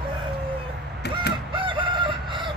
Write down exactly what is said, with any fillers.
(no speech)